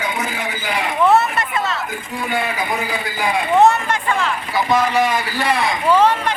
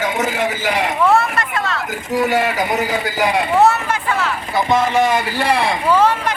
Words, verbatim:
ಡಮರುಗವಿಲ್ಲ ಓಂ Basava ತ್ರಿಶೂಲ ಡಮರುಗವಿಲ್ಲ ಓಂ Basava ಕಪಾಲ ವಿಲ್ಲ ಓಂ